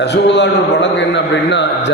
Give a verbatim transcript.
ரசூலுல்லாஹ்வோட வழக்கம் என்ன அப்படின்னா